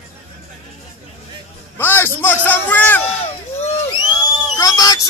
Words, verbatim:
Bye, smoke some weed! Come back,